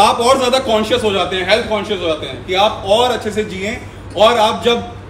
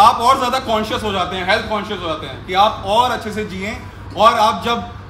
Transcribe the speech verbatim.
आप और ज्यादा कॉन्शियस हो जाते हैं, हेल्थ कॉन्शियस हो जाते हैं कि आप और अच्छे से जिएं। और आप जब